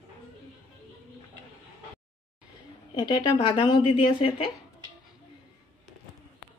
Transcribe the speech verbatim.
এটা একটা বাদামও দিয়ে দিয়েছে এতে।